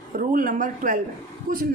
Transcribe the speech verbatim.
rule number twelve, कुछ